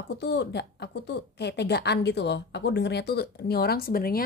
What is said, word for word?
aku tuh aku tuh kayak tegaan gitu loh. Aku dengernya tuh ini orang sebenarnya